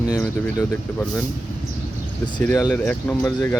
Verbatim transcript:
নিয়মিত ভিডিও দেখতে পারবেন। তো সিরিয়ালের এক নম্বর যে